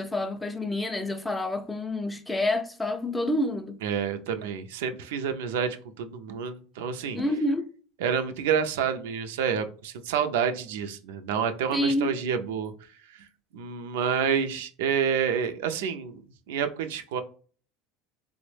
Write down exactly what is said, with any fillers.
Eu falava com as meninas, eu falava com os quietos, falava com todo mundo. É, eu também. Sempre fiz amizade com todo mundo. Então, assim, Uhum, era muito engraçado mesmo essa época. Eu sinto saudade disso, né? Dá até uma sim. nostalgia boa. Mas, é, assim, em época de escola.